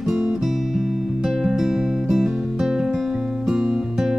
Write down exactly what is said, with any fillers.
(no speech)